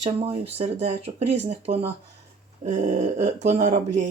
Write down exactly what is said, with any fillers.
Ще маю сердечок, різних пона, е, понароблєю.